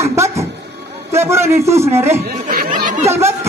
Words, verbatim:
बक ते पूरा नीतू सुने रे चल बक